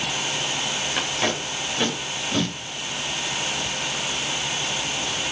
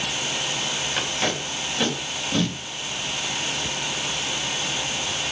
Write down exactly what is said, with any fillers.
(no speech)